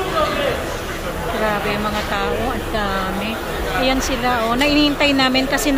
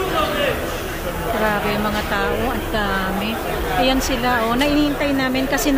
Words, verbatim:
Grabe yung mga tao, ang dami. Ayan sila, oh. Nainihintay namin kasi